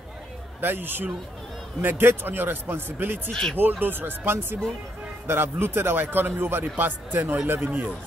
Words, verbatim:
that you should negate on your responsibility to hold those responsible that have looted our economy over the past ten or eleven years.